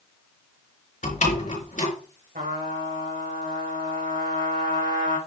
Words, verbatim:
(no speech)